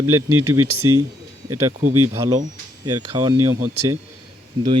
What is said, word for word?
Tablet নিউট্রিবিট C এটা খুবই ভালো। এর খাওয়ার নিয়ম হচ্ছে দুই